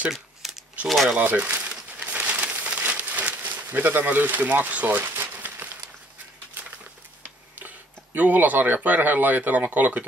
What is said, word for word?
Suojalasit. Mitä tämä lysti maksoi? Juhlasarja perhelajitelma kolmekymmentä